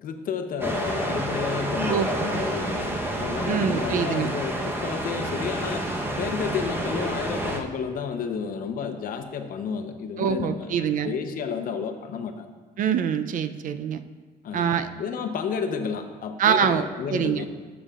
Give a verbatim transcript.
그렇다. ம். புரியுதுங்க. மக்கள் தான் வந்து இது ரொம்ப ஜாஸ்தியா பண்ணுவாங்க. இது வந்து ஓஹோ! நம்ம புரியுதுங்க. ஏசியால வந்து அவ்வளவா பண்ண மாட்டாங்க. ம்ஹ்ம். சரி, சரிங்க. ஆ. ஆ. இது நம்ம பங்கெடுத்துக்கலாம். ஆ. தப்பே இல்ல. சரிங்க. பங்கெடுத்துக்கலாம்.